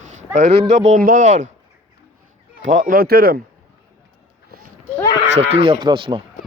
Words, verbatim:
Elimde bomba var. Patlatırım. Sakın yaklaşma.